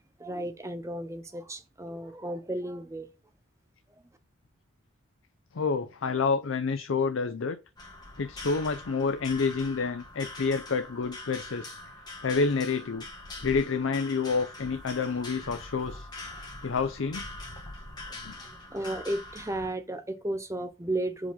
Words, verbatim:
right and wrong in such a compelling way. Oh, I love when a show does that. It's so much more engaging than a clear cut good versus evil narrative. Did it remind you of any other movies or shows you have seen? Uh, it had echoes of Blade Runner